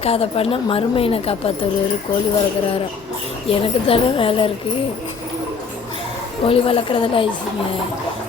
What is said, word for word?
அதை பண்ணால் மருமையினை காப்பாற்றுறவர் கோழி வளர்க்குறாரா. எனக்கு தானே வேலை இருக்குது. கோழி வளர்க்குறதெல்லாம் ஈஸிங்க.